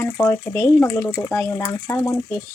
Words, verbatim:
For today, magluluto tayo ng salmon fish